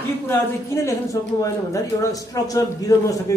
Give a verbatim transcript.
के कुराहरु चाहिँ किन लेख्न सक्नु भएन भन्दा एउटा स्ट्रक्चर दिन नसकेको